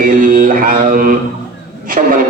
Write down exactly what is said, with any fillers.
ইলহাম। সম্মানিত